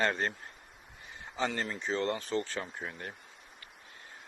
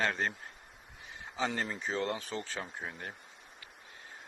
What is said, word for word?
Neredeyim? Annemin köyü olan Soğukçam köyündeyim.